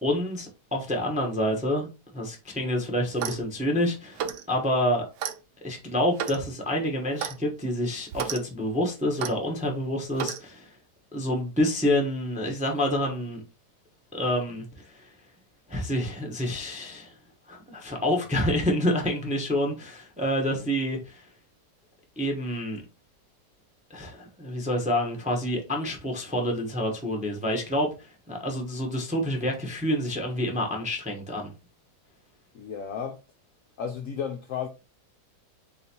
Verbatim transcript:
Und auf der anderen Seite, das klingt jetzt vielleicht so ein bisschen zynisch, aber ich glaube, dass es einige Menschen gibt, die sich, ob es jetzt bewusst ist oder unterbewusst ist, so ein bisschen, ich sag mal, daran ähm, sich, sich aufgeilen eigentlich schon, äh, dass die eben, wie soll ich sagen, quasi anspruchsvolle Literatur lesen. Weil ich glaube, also so dystopische Werke fühlen sich irgendwie immer anstrengend an. Ja, also die dann quasi